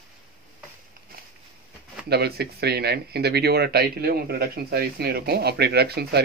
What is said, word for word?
Double six three nine. இந்த வீடியோவோட டைட்டிலே உங்களுக்கு ரிடக்ஷன் சாரீஸ்னு இருக்கும். அப்படி ரிடக்ஷன் சாரீ